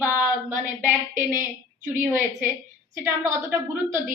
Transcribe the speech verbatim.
বা মানে ব্যাগ টেনে চুরি হয়েছে সেটা আমরা অতটা গুরুত্ব দিই